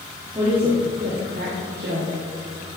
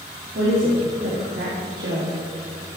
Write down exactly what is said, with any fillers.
What is it that attracts joy?